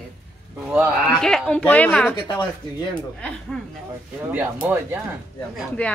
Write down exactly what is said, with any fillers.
¿Qué? ¿Un poema? ¿Qué es lo que estabas escribiendo? De amor, ya. De amor. De